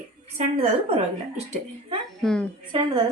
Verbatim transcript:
ಸಣ್ಣದಾದ್ರೂ ಪರವಾಗಿಲ್ಲ ಇಷ್ಟೇ. ಹಾಂ, ಸಣ್ಣದಾದ್ರೂ